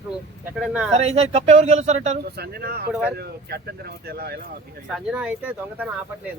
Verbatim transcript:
Cup ఎవరు గెలుస్తారంటారు? సంజన అయితే దొంగతనం ఆపట్లేదు.